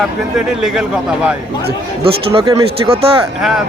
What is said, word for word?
কিন্তু এটি লিগ্যাল কথা ভাই, দুষ্ট লোকে মিষ্টি কথা। হ্যাঁ